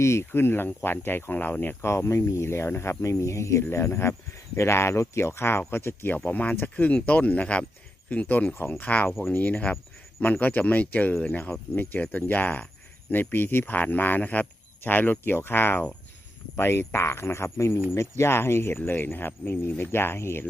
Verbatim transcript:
ที่ขึ้นรังควานใจของเราเนี่ยก็ไม่มีแล้วนะครับไม่มีให้เห็นแล้วนะครับเวลารถเกี่ยวข้าวก็จะเกี่ยวประมาณสักครึ่งต้นนะครับครึ่งต้นของข้าวพวกนี้นะครับมันก็จะไม่เจอนะครับไม่เจอต้นหญ้าในปีที่ผ่านมานะครับใช้รถเกี่ยวข้าวไปตากนะครับไม่มีเม็ดหญ้าให้เห็นเลยนะครับไม่มีเม็ดหญ้าให้เห็น